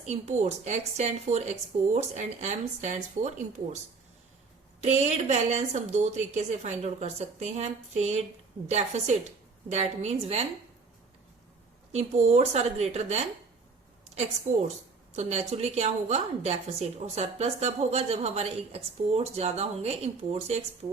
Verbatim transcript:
imports. X stands for exports and M stands for imports. Trade balance हम दो तरीके से फाइंड आउट कर सकते हैं. Trade deficit, that means when imports are greater than exports, तो नेचुरली क्या होगा, डेफिसिट. और सरप्लस कब होगा, जब हमारे एक्सपोर्ट्स ज्यादा होंगे इंपोर्ट से. एक्सपोर्ट